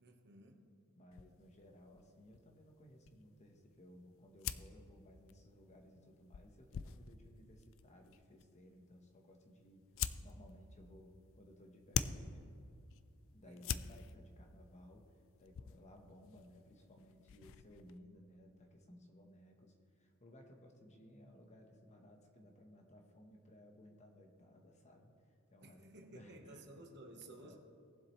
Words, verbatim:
Uhum. Mas no geral, assim, eu também não conheço muito Recife. Eu, quando eu vou, eu vou mais nesses lugares e tudo mais. Eu tenho vida de universitário, de festeiro, então eu só gosto de ir. Normalmente eu vou quando eu tô de verão. Daí na época de carnaval, daí lá bomba, né? Principalmente esse Olinda, né? Da questão dos bonecos. O lugar que eu gosto de ir é lugares baratos que dá pra me matar a fome pra aguentar a noitada, sabe? É uma. Então somos dois, somos